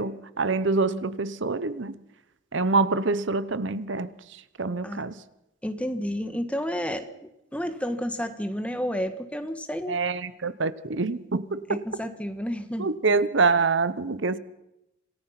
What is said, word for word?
além dos outros professores, né? É uma professora também, intérprete, que é o meu ah, caso. Entendi. Então, é, não é tão cansativo, né? Ou é? Porque eu não sei, né? É cansativo. É cansativo, né? Exato, porque